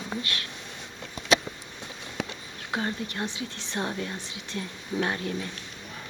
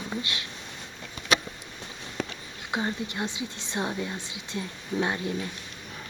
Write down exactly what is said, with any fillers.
Yukarıdaki Hazreti İsa ve Hazreti Meryem'e